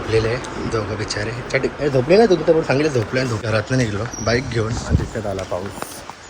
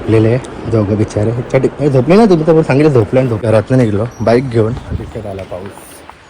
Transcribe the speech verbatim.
झोपलेले दोघं बिचारे. झोपले ना तुम्ही तर पण सांगितलं झोपल्या झोप. घरातनं निघलो बाईक घेऊन. तिकडे आला पाऊस.